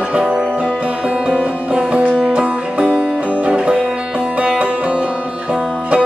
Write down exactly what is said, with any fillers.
(no speech)